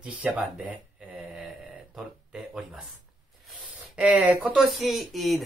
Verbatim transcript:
実写版で、えー、撮っております。えー、今年です